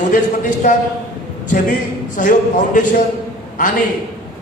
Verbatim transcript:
उद्देश प्रतिष्ठान, छबी सहयोग फाउंडेशन आणि